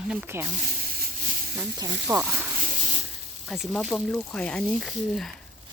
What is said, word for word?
น้ำแข็งน้ำแข็งเกาะกะสิมาเบิ่งลูกข่อยอันนี้คือ